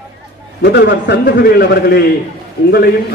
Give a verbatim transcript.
முதல்வர் சண்முகவேல் அவர்களே, உங்களையும்